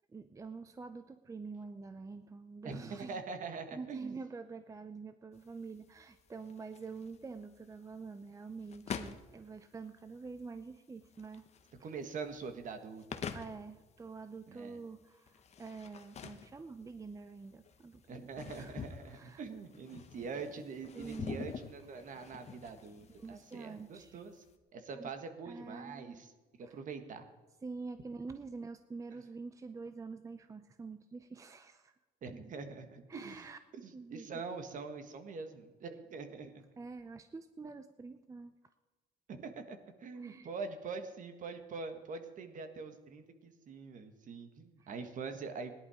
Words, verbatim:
Eu não sou adulto premium ainda, né? Então não tenho minha própria casa, minha própria família. Então, mas eu entendo o que você tá falando, realmente. Vai ficando cada vez mais difícil, né? Tá começando sua vida adulta. É, tô adulto. É. É, como chama? Beginner ainda. iniciante, iniciante na, na, na vida adulta. Tá certo, gostoso. Essa fase é boa é. demais. Tem que aproveitar. Sim, é que nem dizem, né? Os primeiros vinte e dois anos da infância são muito difíceis. e são, são, e são mesmo. É, eu acho que os primeiros trinta, né? Pode, pode sim, pode, pode, pode estender até os trinta que sim, velho, sim. A infância, a